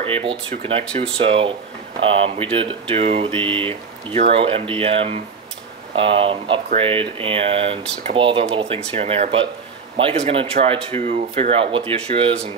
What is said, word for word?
able to connect to. So um, we did do the Euro M D M um, upgrade and a couple other little things here and there, but Mike is going to try to figure out what the issue is and